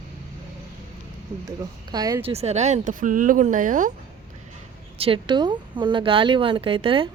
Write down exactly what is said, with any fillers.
ఇదిగో కాయలు చూసారా ఎంత ఫుల్గా ఉన్నాయో. చెట్టు మొన్న గాలి వానకైతే